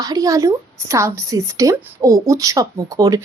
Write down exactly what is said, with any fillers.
পাহাড়ি আলো, sound system ও উৎসব মুখর